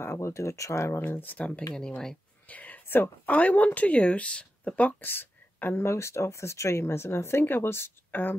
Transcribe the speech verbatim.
I will do a try run in stamping anyway. So I want to use the box and most of the streamers, and I think I will um,